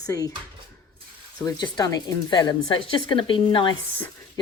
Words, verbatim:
See, so we've just done it in vellum, so it's just going to be nice.